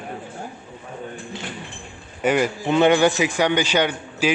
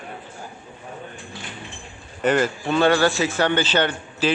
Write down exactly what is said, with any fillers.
Evet, bunlara da seksen beşer